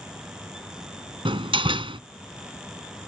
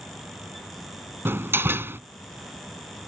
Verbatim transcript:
(no speech)